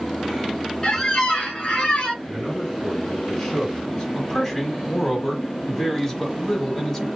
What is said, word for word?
Another coordinate is shook. Compression, moreover, varies but little in its